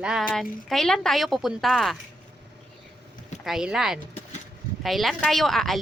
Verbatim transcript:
Kailan? Kailan tayo pupunta? Kailan? Kailan tayo aalis?